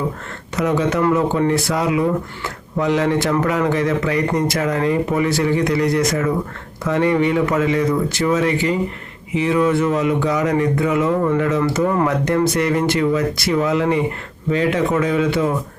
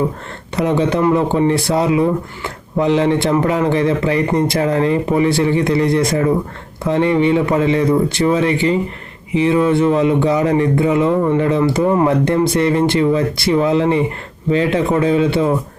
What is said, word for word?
తన గతంలో కొన్నిసార్లు వాళ్ళని చంపడానికైతే ప్రయత్నించాడని పోలీసులకి తెలియజేశాడు. కానీ వీలు పడలేదు. చివరికి ఈరోజు వాళ్ళు గాఢ నిద్రలో ఉండడంతో మద్యం సేవించి వచ్చి వాళ్ళని వేట కొడవలతో